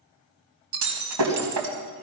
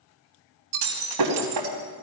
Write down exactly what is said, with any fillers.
(no speech)